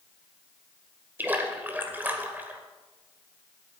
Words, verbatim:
(no speech)